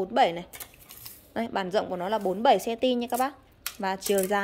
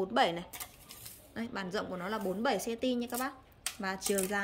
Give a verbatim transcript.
bốn mươi bảy này. Đấy, bản rộng của nó là bốn mươi bảy xăng ti mét nha các bác. Và chiều dài